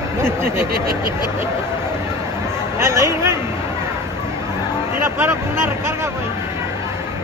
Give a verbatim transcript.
Ya leí, güey. Tira paro con una recarga, güey.